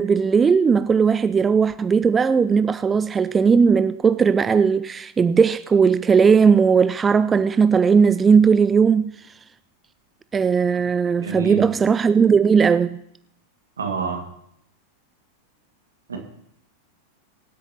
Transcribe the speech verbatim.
بالليل ما كل واحد يروح بيته بقى، وبنبقى خلاص هلكانين من كتر بقى ال- الضحك والكلام والحركة ان احنا طالعين نازلين طول اليوم. آه فبيبقى جميل. بصراحة يوم جميل قوي. اه.